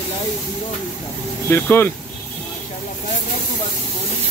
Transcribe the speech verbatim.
बिल्कुल।